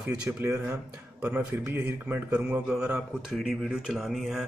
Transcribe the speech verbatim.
काफ़ी अच्छे प्लेयर हैं, पर मैं फिर भी यही रिकमेंड करूंगा कि अगर आपको थ्री डी वीडियो चलानी है